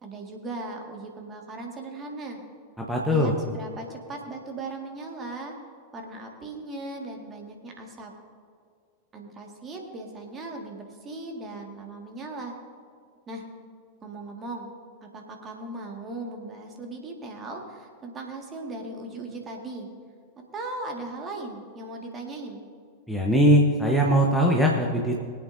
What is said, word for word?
Ada juga uji pembakaran sederhana. Apa tuh? Lihat seberapa cepat batu bara menyala, warna apinya, dan banyaknya asap. Antrasit biasanya lebih bersih dan lama menyala. Nah, ngomong-ngomong, apakah kamu mau membahas lebih detail tentang hasil dari uji-uji tadi? Atau ada hal lain yang mau ditanyain? Iya nih, saya mau tahu ya lebih detail